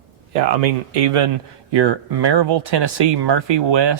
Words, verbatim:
Yeah, I mean, even your Maryville, Tennessee, Murphy West,